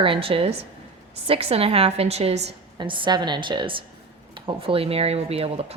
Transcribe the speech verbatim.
inches, six and a half inches, and seven inches. Hopefully Mary will be able to